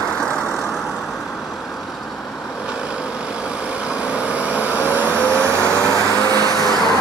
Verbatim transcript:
(no speech)